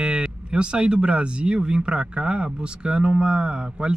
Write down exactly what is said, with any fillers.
Eu saí do Brasil, vim pra cá buscando uma qualidade